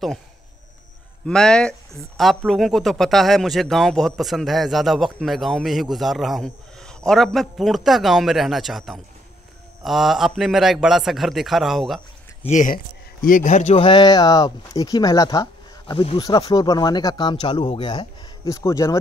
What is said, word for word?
तो मैं आप लोगों को तो पता है मुझे गांव बहुत पसंद है, ज़्यादा वक्त मैं गांव में ही गुजार रहा हूं और अब मैं पूर्णतः गांव में रहना चाहता हूं। आ, आपने मेरा एक बड़ा सा घर देखा रहा होगा, ये है। ये घर जो है आ, एक ही महला था, अभी दूसरा फ्लोर बनवाने का काम चालू हो गया है। इसको जनवरी